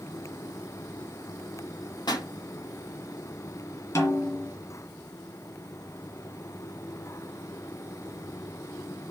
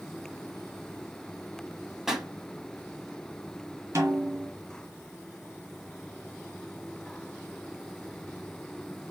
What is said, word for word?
(no speech)